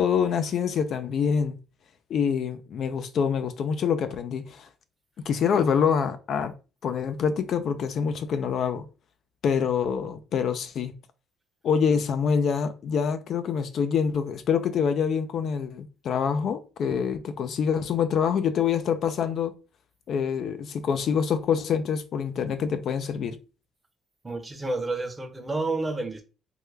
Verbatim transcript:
toda una ciencia también. Y me gustó, me gustó mucho lo que aprendí. Quisiera volverlo a, a poner en práctica porque hace mucho que no lo hago. Pero, pero sí. Oye, Samuel, ya, ya creo que me estoy yendo. Espero que te vaya bien con el trabajo, que, que consigas un buen trabajo. Yo te voy a estar pasando eh, si consigo estos call centers por internet que te pueden servir. Muchísimas gracias, Jorge. No, una bendición.